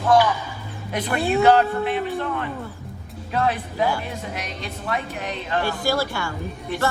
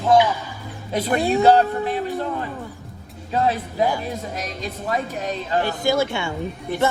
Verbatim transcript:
Oh, it's what you got from Amazon. Guys, that yeah. is a, it's like a... Um, it's silicone. It's